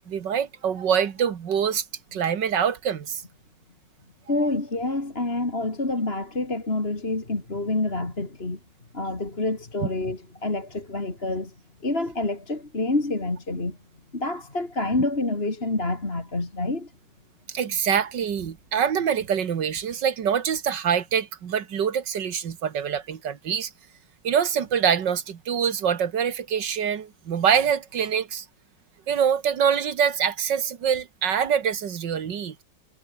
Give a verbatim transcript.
We might avoid the worst climate outcomes. Oh, yes, and also the battery technology is improving rapidly. Uh, the grid storage, electric vehicles, even electric planes eventually. That's the kind of innovation that matters, right? Exactly. And the medical innovations, like not just the high tech but low tech solutions for developing countries. You know, simple diagnostic tools, water purification, mobile health clinics, you know, technology that's accessible and addresses real needs.